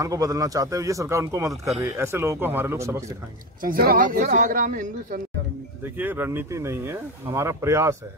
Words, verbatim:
को बदलना चाहते हैं, ये सरकार उनको मदद कर रही है। ऐसे लोगों को हमारे लोग सबक सिखाएंगे। आगरा में हिंदू देखिए रणनीति नहीं है, हमारा प्रयास है।